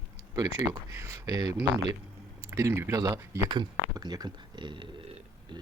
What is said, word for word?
Böyle bir şey yok. E, bundan dolayı dediğim gibi biraz daha yakın, bakın yakın e,